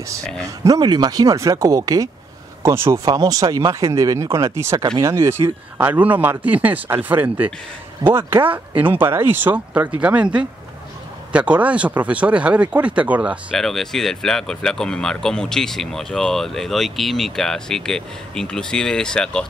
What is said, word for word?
Sí. No me lo imagino al flaco Boqué con su famosa imagen de venir con la tiza caminando y decir a Bruno Martínez al frente. Vos acá, en un paraíso, prácticamente, ¿te acordás de esos profesores? A ver, ¿de cuáles te acordás? Claro que sí, del flaco. El flaco me marcó muchísimo. Yo le doy química, así que inclusive esa costumbre